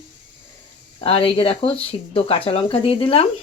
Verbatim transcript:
আর এই যে দেখো সিদ্ধ কাঁচা লঙ্কা দিয়ে দিলাম,